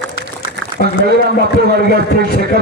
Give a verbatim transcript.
जयराम बापू गाडगे असतील,